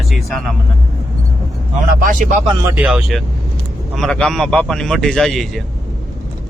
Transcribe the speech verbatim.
પછી સાના મને હમણાં પાછી બાપાની મઢી આવશે. અમારા ગામમાં બાપાની મઢી જાજી છે.